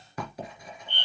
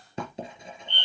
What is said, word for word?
(no speech)